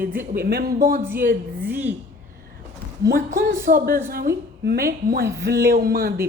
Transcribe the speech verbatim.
Même bon Dieu dit, moi comme ça besoin oui, mais moi vle ou demander.